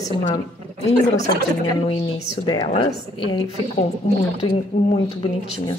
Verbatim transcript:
uma engrossadinha no início delas, e aí ficou muito, muito bonitinha.